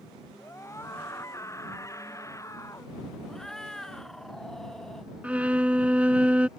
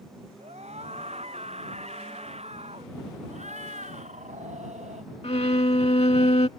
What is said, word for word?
Mm,